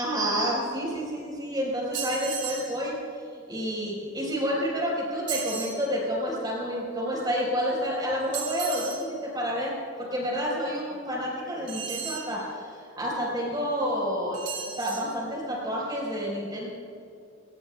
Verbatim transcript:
Ajá, sí, sí, sí, sí, sí, entonces ahí después voy y y si voy primero que tú, te comento de cómo está muy cómo está y puedo estar a lo mejor voy a los dos, fíjate, para ver, porque en verdad soy un fanática de Nintendo, hasta hasta tengo ta bastantes tatuajes de Nintendo.